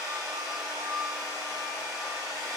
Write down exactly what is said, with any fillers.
(no speech)